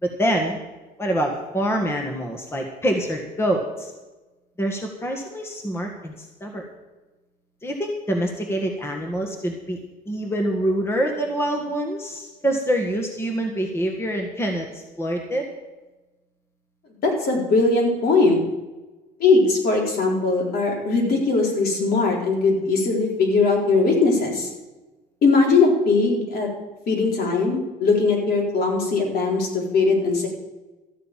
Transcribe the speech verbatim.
But then, what about farm animals like pigs or goats? They're surprisingly smart and stubborn. Do you think domesticated animals could be even ruder than wild ones? Because they're used to human behavior and can exploit it? That's a brilliant point. Pigs, for example, are ridiculously smart and could easily figure out your weaknesses. Imagine a pig at feeding time looking at your clumsy attempts to feed it insect